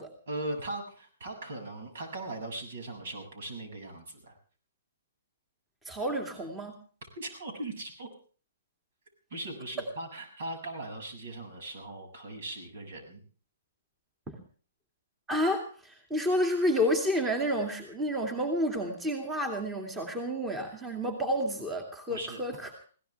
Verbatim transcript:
呃，他他可能他刚来到世界上的时候不是那个样子的。草履虫吗？草履虫不是不是，他他刚来到世界上的时候可以是一个人。啊，你说的是不是游戏里面那种是那种什么物种进化的那种小生物呀？像什么孢子、不是科科科？